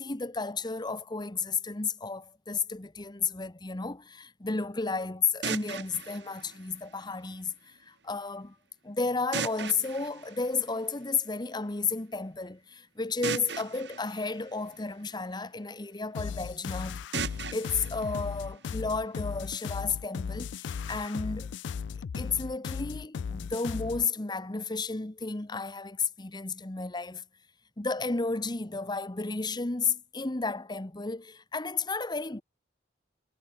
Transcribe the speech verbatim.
see the culture of coexistence of this Tibetans with, you know, the localites, Indians, the Himachalis, the Pahadis. Um, there are also there is also this very amazing temple which is a bit ahead of Dharamshala in an area called Baijnath. It's uh, Lord uh, Shiva's temple, and it's literally the most magnificent thing I have experienced in my life. The energy, the vibrations in that temple, and it's not a very